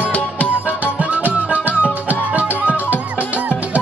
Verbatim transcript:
(no speech)